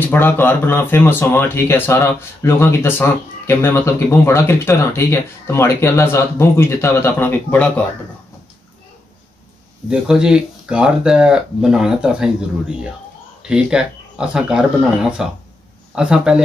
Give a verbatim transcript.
बड़ा घर बना फेमस होवा, ठीक है, सारा लोगों की दसा कि मैं मतलब कि बहुत बड़ा क्रिकेटर हाँ, ठीक है, तो माड़े के अल्लाह जात बहुत कुछ दिता हुआ, अपना बड़ा घर बना। देखो जी घर बनाना तो असा जरूरी है, ठीक है, असा घर बनाना सा, असा पहले